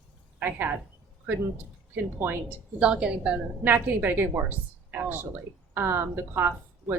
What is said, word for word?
I had. Couldn't pinpoint. It's not getting better. Not getting better, getting worse, actually. Oh. Um, the cough